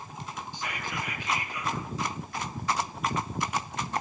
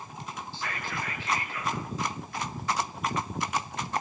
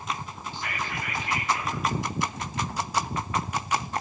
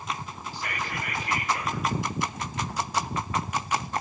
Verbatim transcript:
Sanctuary Keeper.